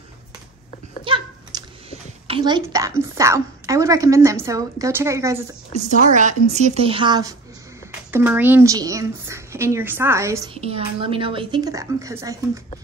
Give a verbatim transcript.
yeah, I like them. So I would recommend them. So go check out your guys' Zara and see if they have the marine jeans in your size and let me know what you think of them, because I think